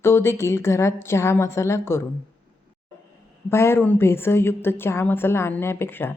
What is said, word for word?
तो देखील घरात चहा मसाला करून. बाहेरून भेसळयुक्त चहा मसाला आणण्यापेक्षा